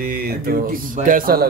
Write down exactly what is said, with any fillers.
तो कैसा लगा?